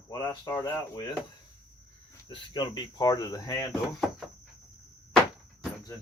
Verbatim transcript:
what I start out with, this is going to be part of the handle. Comes in